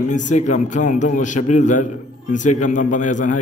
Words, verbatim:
Instagram kanalımdan ulaşabilirler. Instagram'dan bana yazan her